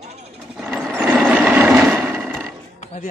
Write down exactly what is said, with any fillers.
മതി